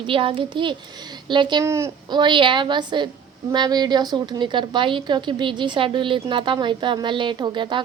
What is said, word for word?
भी आ गई थी, लेकिन वही है बस मैं वीडियो शूट नहीं कर पाई क्योंकि बिजी शेड्यूल इतना था, वहीं पे मैं लेट हो गया था।